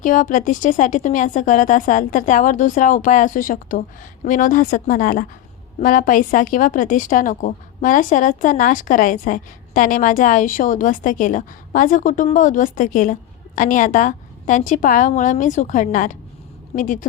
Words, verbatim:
किंवा प्रतिष्ठेसाठी तुम्ही असं करत असाल तर त्यावर दुसरा उपाय असू शकतो. विनोद हसत म्हणाला, मला पैसा किंवा प्रतिष्ठा नको. मला शरदचा नाश करायचा आहे. त्याने माझे आयुष्य उद्ध्वस्त केलं, माझं कुटुंब उद्ध्वस्त केलं आणि आता त्यांची पाळंमुळं मी सुखडणार. मी तिथून